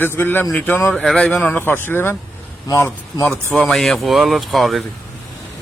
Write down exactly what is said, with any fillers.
Disgullam Litonor era even on a Hoshleman, Mortfua, my Fuel of Horrid.